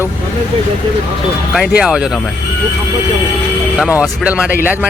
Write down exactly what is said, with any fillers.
કઈથી આવો છો તમે? તમે હોસ્પિટલ માટે ઈલાજ માટે